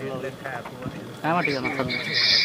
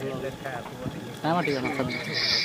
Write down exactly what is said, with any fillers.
Amat dia makan.